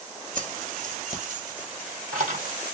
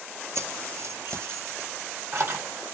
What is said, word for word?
(no speech)